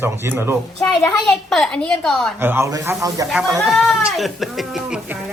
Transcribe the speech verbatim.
สองชิ้นเหรอลูกใช่จะให้ยายเปิดอันนี้กันก่อนเออเอาเลยครับเอาอยากทำอะไรก็